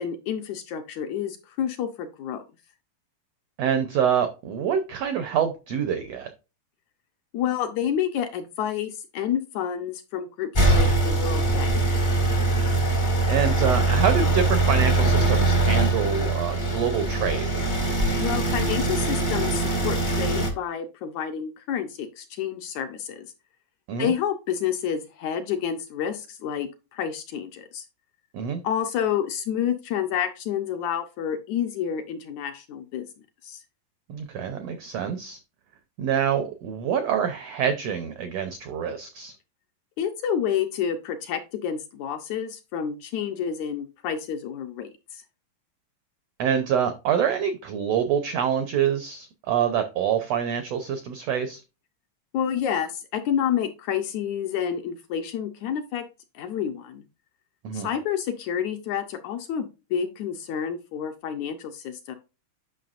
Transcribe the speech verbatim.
an infrastructure is crucial for growth. And uh, what kind of help do they get? Well, they may get advice and funds from groups like the World Bank. And uh, how do different financial systems handle uh, global trade? Well, financial systems support trade by providing currency exchange services. They Hmm. help businesses hedge against risks like price changes. Hmm. Also, smooth transactions allow for easier international business. Okay, that makes sense. Now, what are hedging against risks? It's a way to protect against losses from changes in prices or rates. And uh, are there any global challenges uh, that all financial systems face? Well, yes, economic crises and inflation can affect everyone. Hmm. Cybersecurity threats are also a big concern for financial systems.